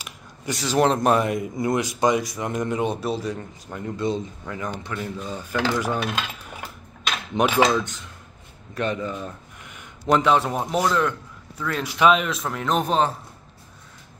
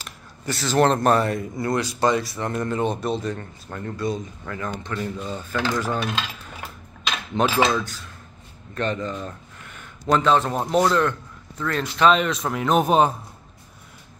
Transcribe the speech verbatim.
This is one of my newest bikes that I'm in the middle of building. It's my new build. Right now I'm putting the fenders on, mud guards. Got a one thousand watt motor, three inch tires from Innova.